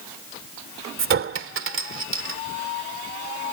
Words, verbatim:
(no speech)